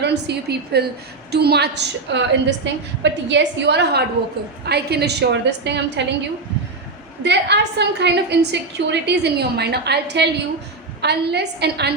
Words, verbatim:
don't see people too much uh, in this thing, but yes, you are a hard worker. I can assure this thing. I'm telling you, there are some kind of insecurities in your mind. Now I'll tell you, unless and